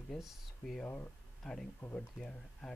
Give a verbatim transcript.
Yes, we are adding over there add